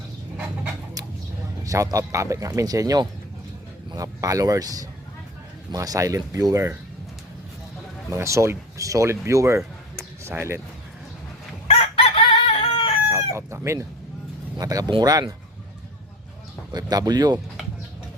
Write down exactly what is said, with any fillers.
Shout out pare namin sa inyo, mga followers, mga silent viewer, mga solid solid viewer, silent. Shout out namin mga taga Bunguran, O F W.